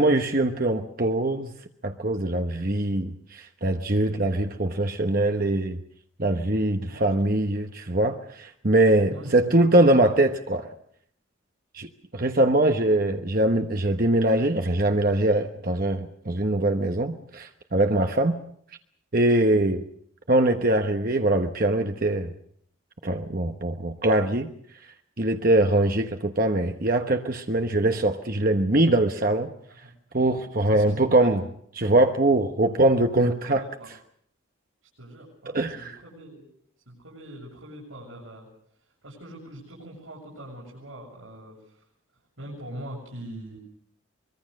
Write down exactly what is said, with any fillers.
Moi, je suis un peu en pause à cause de la vie d'adulte, la vie professionnelle et la vie de famille, tu vois. Mais c'est tout le temps dans ma tête, quoi. Je- récemment, j'ai j'ai amé- j'ai déménagé, enfin, j'ai aménagé dans un, dans une nouvelle maison avec ma femme. Et quand on était arrivé, voilà, le piano, il était, enfin, mon, mon- mon clavier, il était rangé quelque part, mais il y a quelques semaines, je l'ai sorti, je l'ai mis dans le salon pour, pour un peu comme, tu vois, pour reprendre le contact. Ah, je te jure, ah, c'est le premier, c'est le premier, le premier pas vers. euh, Parce que je, je te comprends totalement, tu vois. Euh, même pour moi qui,